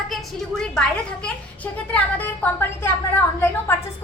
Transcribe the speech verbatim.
থাকেন, শিলিগুড়ির বাইরে থাকেন, সেক্ষেত্রে আমাদের কোম্পানিতে আপনারা অনলাইনেও পারচেস